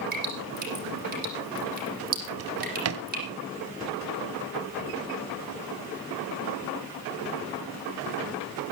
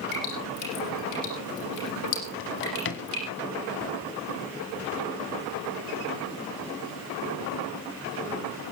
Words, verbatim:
(no speech)